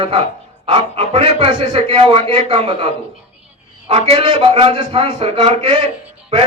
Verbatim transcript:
था। आप अपने पैसे से क्या हुआ, एक काम बता दो। अकेले राजस्थान सरकार के